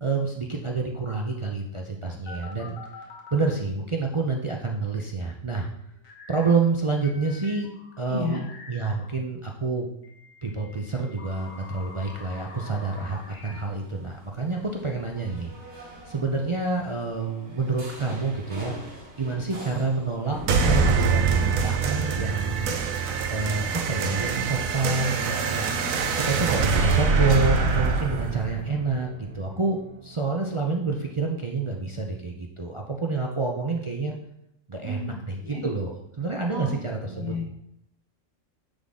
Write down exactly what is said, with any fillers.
mmm, sedikit agak dikurangi kali intensitasnya ya dan bener sih mungkin aku nanti akan nge-list ya. Nah, problem selanjutnya sih, mmm, Iya. ya mungkin aku people pleaser juga nggak terlalu baik lah ya, aku sadar ha akan hal itu. Nah, makanya aku tuh pengen nanya ini, sebenarnya, mmm, menurut kamu gitu ya, gimana sih cara menolak permintaan yang, eee, apa ya, yang sopan atau kita tuh nggak usah sombong atau mungkin dengan cara yang enak gitu. Aku soalnya selama ini berpikiran kayaknya nggak bisa deh kayak gitu, apa pun yang aku omongin kayaknya nggak enak deh gitu loh. Sebenarnya ada nggak sih cara tersebut? Oke.